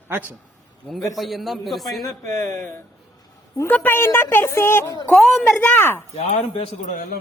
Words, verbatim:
Action. உங்க பையன் தான் பெருசு, உங்க பையன் தான் பெருசு. கோவம் வருதா? யாரும் பேசக்கூடாது.